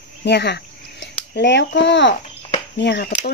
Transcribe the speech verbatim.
เนี่ยค่ะแล้วก็เนี่ยค่ะต้น